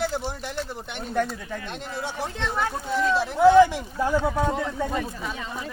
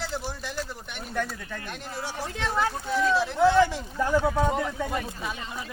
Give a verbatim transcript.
ডালে